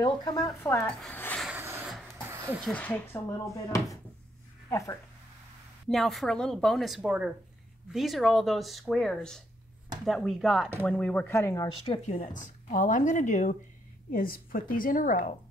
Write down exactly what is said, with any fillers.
It will come out flat. It just takes a little bit of effort. Now for a little bonus border. These are all those squares that we got when we were cutting our strip units. All I'm going to do is put these in a row.